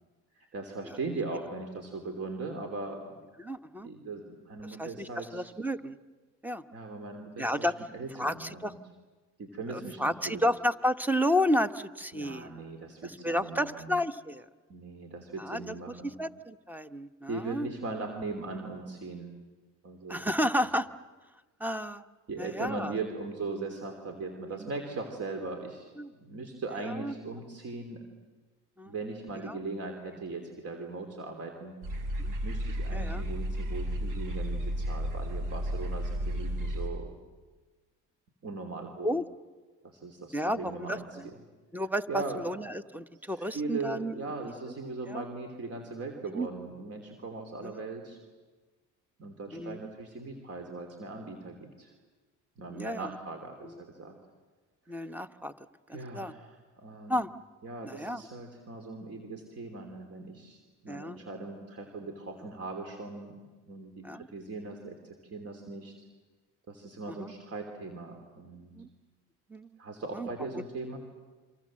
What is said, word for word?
Das verstehen die auch, wenn ich das so begründe, aber Ja, aha. i das Das man heißt ist nicht, dass sie das halt mögen. Ja. ja, aber man Ja, ist und da zwischen frag sie Eltern doch und die äh, vermissen schon frag sie doch, alles. nach Barcelona zu Ja, ziehen. ne, das will Das sie wäre doch das gar nicht. Gleiche. Ne, das will Ja, sie nie das muss sie machen. selbst entscheiden, Die will ne? nicht mal nach nebenan umziehen. Also Ah, je na älter man ja. wird, umso sesshafter wird man. Das merke ich auch selber. Ich müsste Ja, eigentlich ja. umziehen, Mhm. wenn ich mal die Ja. Gelegenheit hätte, jetzt wieder remote zu arbeiten, Mhm. müsste ich Ja, eigentlich ja. irgendwo hinziehen, wo ich viel weniger Miete zahle, weil hier in Barcelona sind die Mieten so unnormal hoch. Oh. Das ist das Ja, Problem, wenn warum man das denn? einzieht. Nur weil's Ja, Barcelona ist und die Touristen viele dann ja, das ist irgendwie so 'n ja? Magnet für die ganze Welt Mhm. geworden. Menschen kommen aus aller Ja. Welt und dann steigen Mhm. natürlich die Mietpreise, weil's mehr Anbieter gibt. Na, Ja, mehr ja. Nachfrager, besser gesagt. Mehr Nachfrage, g ganz Ja, klar. Ha, ähm, ja, na das ja. ist halt immer so 'n ewiges Thema, ne? Wenn ich meine Ja. Entscheidungen treffe getroffen habe schon und die Ja. kritisieren das, die akzeptieren das nicht. Das ist immer so 'n Aha. Streitthema. Und Mhm. Mhm. hast du auch Ja, bei dir so warum Themen?